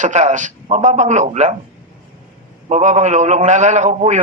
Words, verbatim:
sa taas, mababang loob lang. Mababang loob lang. Naalala ko po yun.